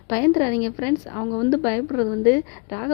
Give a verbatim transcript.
பயந்துறாதீங்க friends. அவங்க வந்து பயப்படுறது வந்து ராக